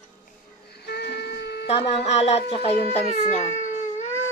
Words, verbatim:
Tama ang alat tsaka yung tamis niya.